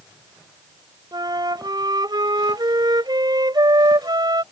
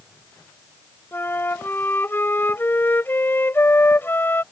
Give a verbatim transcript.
(no speech)